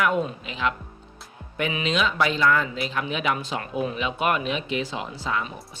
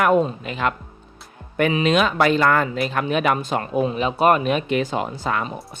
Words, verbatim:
องค์นะครับเป็นเนื้อใบลานนะครับเนื้อดำสององค์แล้วก็เนื้อเกสรสาม